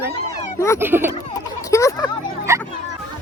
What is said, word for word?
왜?